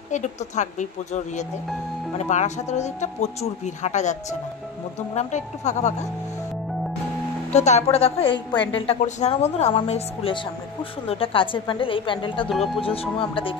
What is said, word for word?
এটুক তো থাকবেই পুজোর ইয়েতে। মানে বারাসাতের ওই দিকটা প্রচুর ভিড়, হাঁটা যাচ্ছে না, মধ্যমগ্রামটা একটু ফাঁকা ফাঁকা। তো তারপরে দেখো এই প্যান্ডেলটা করেছে জানো বন্ধুরা আমার মেয়ের স্কুলের সামনে, খুব সুন্দর, এটা কাছের প্যান্ডেল। এই প্যান্ডেলটা দুর্গাপুজোর সময় আমরা দেখি